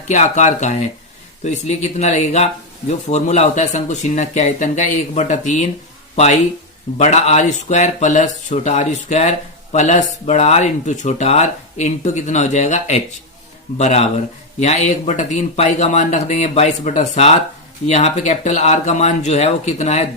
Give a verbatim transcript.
क्या आकार का है, तो इसलिए कितना लगेगा, जो फॉर्मूला होता है संकुशिन्नक के आयतन का एक बटा तीन पाई बड़ा आर स्क्वायर प्लस छोटा आर स्क्वायर प्लस बड़ा आर इंटू छोटा आर इंटू कितना हो जाएगा एच बराबर, यहाँ एक बटा तीन पाई का मान रख देंगे बाईस बटा सात, यहाँ पे कैपिटल आर का मान जो है वो कितना है